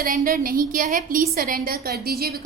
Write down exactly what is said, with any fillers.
Surrender नहीं किया है प्लीज़ सरेंडर कर दीजिए।